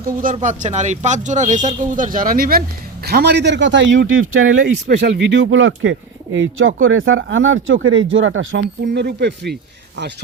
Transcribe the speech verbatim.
কবুতর পাচ্ছেন। আর এই পাঁচ জোড়া রেসার কবুতর যারা নেবেন, খামারিদের কথা ইউটিউব চ্যানেলে স্পেশাল ভিডিও উপলক্ষে এই চক্কো রেসার আনার চোখের এই জোড়াটা সম্পূর্ণরূপে ফ্রি। আর